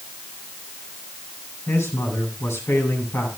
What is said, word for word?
His mother was failing fast.